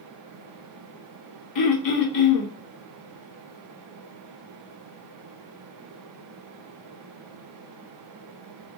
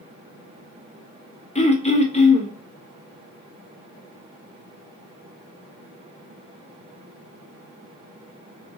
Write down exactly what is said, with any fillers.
(no speech)